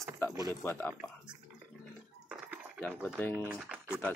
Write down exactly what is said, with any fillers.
tak boleh buat apa. Yang penting kita